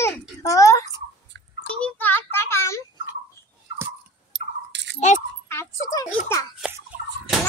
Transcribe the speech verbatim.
Oh. Ini katakan. Eh, aku tak kita.